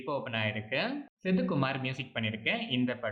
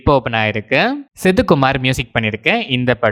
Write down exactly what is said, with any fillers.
இப்போ ஓப்பன் ஆயிருக்கு. சித்துக்குமார் மியூசிக் பண்ணியிருக்க இந்த படம்